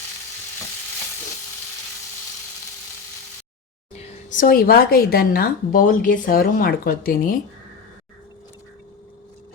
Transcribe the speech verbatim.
So ಇವಾಗ ಇದನ್ನು ಬೌಲ್ಗೆ ಸರ್ವ್ ಮಾಡ್ಕೊಳ್ತೀನಿ.